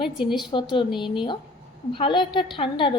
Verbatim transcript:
জিনিসপত্র নিয়ে নিও। ভালো একটা ঠান্ডা